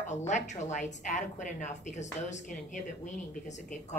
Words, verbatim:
electrolytes adequate enough, because those can inhibit weaning because it can cause